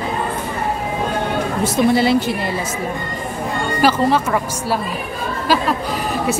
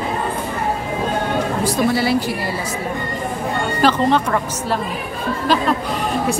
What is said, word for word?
Gusto mo na lang chinelas lang. Ako nga Crocs lang eh. Kasi